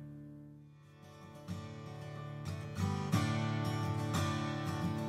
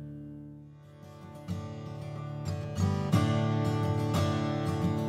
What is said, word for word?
(no speech)